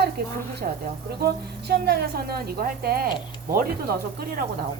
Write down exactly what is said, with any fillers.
이렇게 긁으셔야 돼요. 그리고 시험장에서는 이거 할 때 머리도 넣어서 끓이라고 나오고